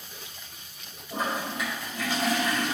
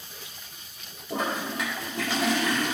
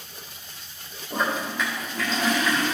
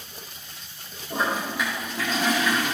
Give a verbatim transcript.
(no speech)